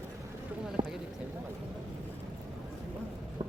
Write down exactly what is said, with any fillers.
조금만 가격이 재밌는 것 같아요.